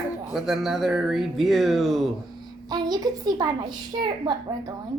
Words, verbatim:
with another review. And you can see by my shirt what we're going